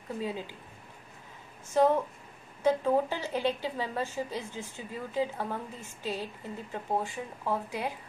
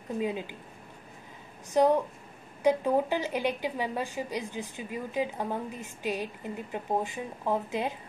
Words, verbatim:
community. So the total elective membership is distributed among the state in the proportion of their